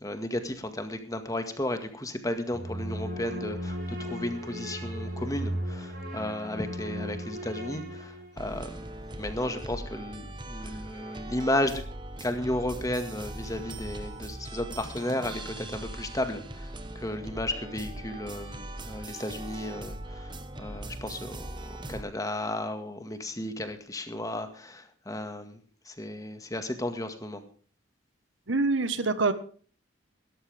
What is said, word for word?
euh, négatif en termes d'import-export, et du coup, c'est pas évident pour l'Union européenne de, de trouver une position commune euh, avec les, avec les États-Unis. Euh, maintenant, je pense que l'image qu'a l'Union européenne vis-à-vis des, de ses autres partenaires, elle est peut-être un peu plus stable que l'image que véhiculent euh, les États-Unis, euh, euh, je pense au Canada, au Mexique, avec les Chinois. Euh, c'est, c'est assez tendu en ce moment. Oui, oui, je suis d'accord.